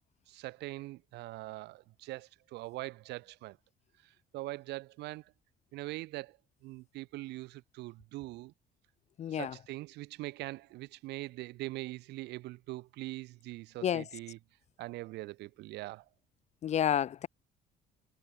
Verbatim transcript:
certain uh, just to avoid judgment, to avoid judgment in a way that mm, people use it to do such Yeah. things which may can which may they, they may easily able to please the Yes. society and every other people. Yeah. Yeah.